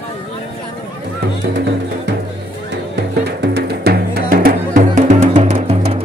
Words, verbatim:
(no speech)